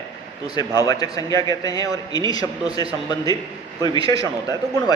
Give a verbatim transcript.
तो उसे भाववाचक संज्ञा कहते हैं, और इन्हीं शब्दों से संबंधित कोई विशेषण होता है तो गुणवाचक